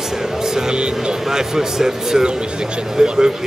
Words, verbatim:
Lindo. My first sense of